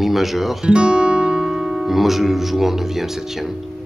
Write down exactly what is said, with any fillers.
Mi majeur. Moi je joue en neuvième, septième.